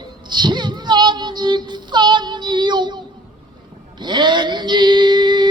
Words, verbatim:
칭안 익산이요 백리